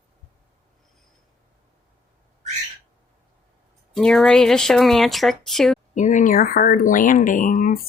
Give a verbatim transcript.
You're ready to show me a trick too? You and your hard landings.